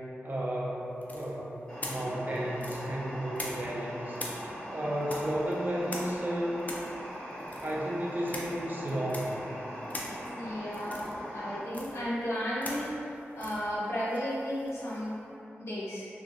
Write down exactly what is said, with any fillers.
uh, uh, mountains and gloomy valleys. Uh, the global warming, so I think it is too slow. Yeah, I think, and planning uh, preferably some days.